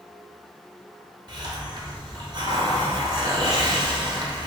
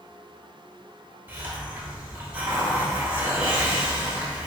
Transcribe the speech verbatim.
(no speech)